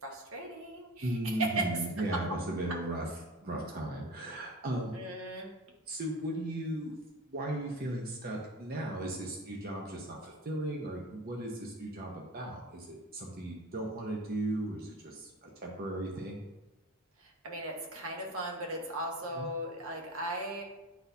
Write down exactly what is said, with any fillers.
Mm, So yeah, it must have been a rough, rough time. Um, Mhm. so what do you why are you feeling stuck now? Is this new job just not fulfilling, or what is this new job about? Is it something you don't wanna do, or is it just a temporary thing? I mean, it's kind of fun, but it's Mm. also like I